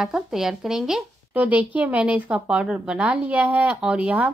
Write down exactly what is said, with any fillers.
बनाकर तैयार करेंगे। तो देखिए मैंने इसका पाउडर बना लिया है और यहाँ